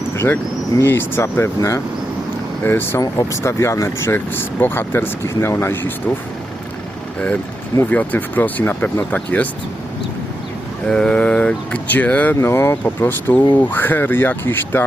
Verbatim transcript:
że miejsca pewne są obstawiane przez bohaterskich neonazistów. Mówię o tym wprost i na pewno tak jest. Gdzie no po prostu her jakiś tam